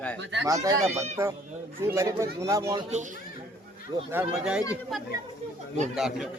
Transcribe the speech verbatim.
માતાના ભક્ત શ્રી બરાબર જૂના માણસો જોરદાર મજા આવી ગઈ જોરદાર